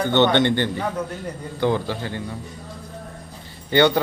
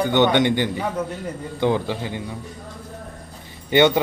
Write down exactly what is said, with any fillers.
ਤੇ ਦੁੱਧ ਨਹੀਂ ਦਿੰਦੀ। ਤੋਰ ਦੋ ਫਿਰ ਇਹਨਾਂ ਇਹ